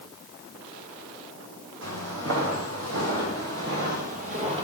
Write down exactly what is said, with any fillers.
(no speech)